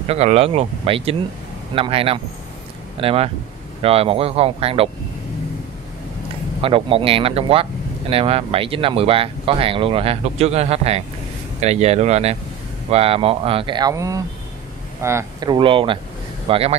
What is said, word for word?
rất là lớn luôn, bảy chín năm hai năm anh em ha. Rồi một cái con khoan đục, khoan đục một nghìn năm trăm oát anh em ha, bảy chín năm mười ba có hàng luôn rồi ha, lúc trước nó hết hàng, cái này về luôn rồi anh em. Và một à, cái ống à, cái rulo nè và cái máy